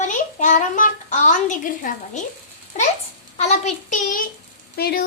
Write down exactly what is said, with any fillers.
Arrow mark on దగ్గర రావాలి friends. అలా పెట్టి మీరు